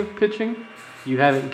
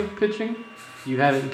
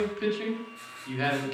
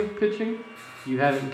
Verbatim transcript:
pitching. You have it in